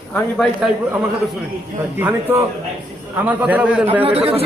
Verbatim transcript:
আমি ভাই তাই আমার কথা শুনি, আমি তো আমার কথা বলেন।